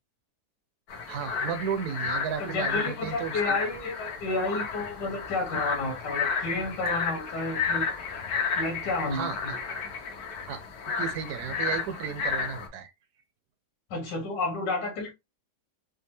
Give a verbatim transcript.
हाँ, वर्कलोड नहीं है अगर आप जनरली मतलब एआई एआई को मतलब क्या करवाना होता है, मतलब ट्रेन करवाना होता है कि नहीं, क्या मतलब? हाँ हाँ हाँ, ये सही कह रहे हैं आप, एआई को ट्रेन करवाना होता है। अच्छा, तो आप लोग डाटा कलेक्ट